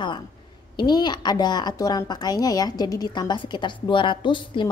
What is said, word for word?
Ini ada aturan pakainya ya, jadi ditambah sekitar dua ratus lima